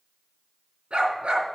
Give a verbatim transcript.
(no speech)